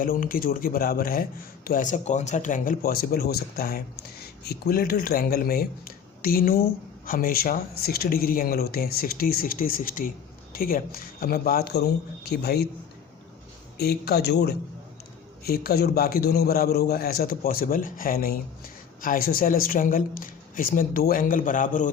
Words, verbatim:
उनके जोड़ के बराबर है, तो ऐसा कौन सा ट्रायंगल पॉसिबल हो सकता है। इक्विलैटरल ट्रायंगल में तीनों हमेशा साठ डिग्री एंगल होते हैं, साठ साठ साठ, ठीक है। अब मैं बात करूं कि भाई एक का जोड़ एक का जोड़ बाकी दोनों के बराबर होगा, ऐसा तो पॉसिबल है नहीं। आइसोसेलेस ट्रायंगल, इसमें दो एंगल बराबर होते